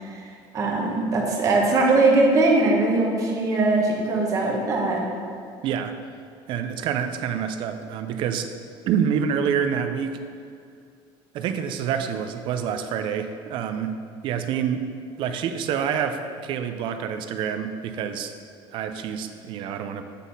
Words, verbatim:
Um, that's that's not really a good thing, and I really hope she uh, she grows out of that. Yeah, and it's kind of it's kind of messed up um, because even earlier in that week, I think this was actually was was last Friday. Um, Yasmin, like she, so I have Kaylee blocked on Instagram because I she's you know I don't want to